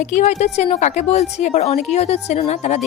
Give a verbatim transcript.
অনেকেই হয়তো চেনো কাকে বলছি, আবার অনেকেই হয়তো চেনো না। তারা